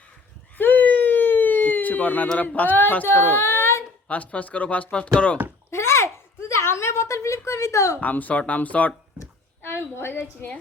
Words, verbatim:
কিচ্ছু কর না তোরা, ফাস্ট ফাস্ট করো, ফাস্ট ফাস্ট করো, ফাস্ট ফাস্ট করো। রে তুই যে আমে বোতল ফ্লিপ করবি তো। আম শট, আম শট। আমি ভয় যাচ্ছি রে।